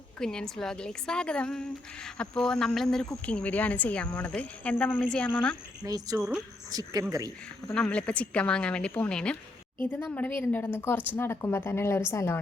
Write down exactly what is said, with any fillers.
കുഞ്ഞൻസ് വ്ലോഗിലേക്ക് സ്വാഗതം. അപ്പോൾ നമ്മളിന്നൊരു cooking video ആണ് ചെയ്യാൻ പോണത്. എന്താ മമ്മി ചെയ്യാൻ പോണ? നെയ്ച്ചോറും ചിക്കൻ കറിയും. അപ്പോൾ നമ്മളിപ്പോൾ ചിക്കൻ വാങ്ങാൻ വേണ്ടി പോണേന്. ഇത് നമ്മുടെ വീടിൻ്റെ അവിടെ നിന്ന് കുറച്ച് നടക്കുമ്പോൾ തന്നെ ഉള്ളൊരു സ്ഥലമാണ്.